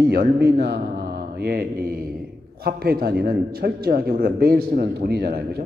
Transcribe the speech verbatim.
이 열미나의 이 화폐 단위는 철저하게 우리가 매일 쓰는 돈이잖아요. 그죠?